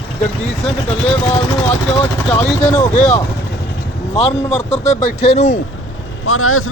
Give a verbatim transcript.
ਜਗਜੀਤ ਸਿੰਘ ਡੱਲੇਵਾਲ ਨੂੰ ਅੱਜ ਚਾਲੀ ਦਿਨ ਹੋ ਗਏ ਆ ਮਰਨ ਵਰਤਰ ਤੇ ਬੈਠੇ ਨੂੰ, ਪਰ ਇਸ